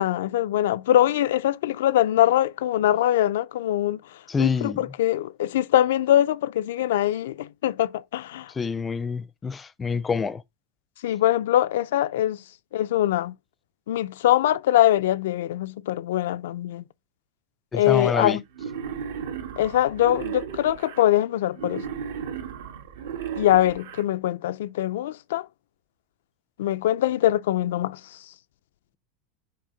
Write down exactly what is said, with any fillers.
Ah, esa es buena. Pero oye, esas películas dan una rabia, como una rabia, ¿no? Como un, uy, pero ¿por Sí, qué? Si están viendo eso, ¿por qué siguen ahí? sí, muy, uf, muy incómodo. Sí, por ejemplo, esa es, es una. Midsommar te la deberías de ver, esa es súper buena también. Esa no me Eh, la vi. ah, esa, yo, yo creo que podrías empezar por esa. Y a ver, ¿qué me cuentas? Si te gusta, me cuentas y te recomiendo más.